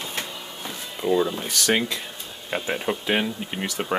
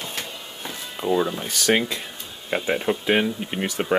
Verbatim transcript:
Go over to my sink. Got that hooked in. You can use the brass